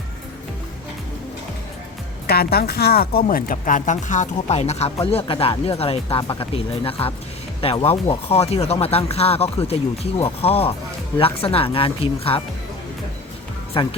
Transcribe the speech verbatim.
การตั้งค่าก็เหมือนกับการตั้งค่าทั่วไปนะครับก็เลือกกระดาษเลือกอะไรตามปกติเลยนะครับแต่ว่าหัวข้อที่เราต้องมาตั้งค่าก็คือจะอยู่ที่หัวข้อลักษณะงานพิมพ์ครับสังเกต